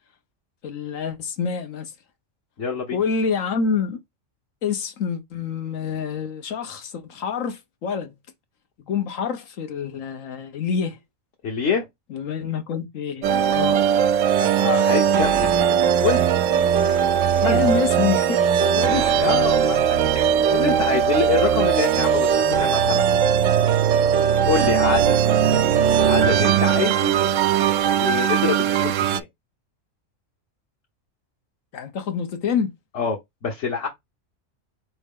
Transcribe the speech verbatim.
في الأسماء مثلا. يلا بينا. قول لي يا عم اسم آه، شخص بحرف ولد يكون بحرف ال- آه، اليه. اليه. بما انك كنت ايه اه عايز كمل. قول لازم اسم فيه. يلا اللي انت عايز الرقم اللي انت عامله بس مثلا. قول لي عدد عدد انت عايز نضرب الحروف ازاي. يعني تاخد نقطتين. اه بس الع...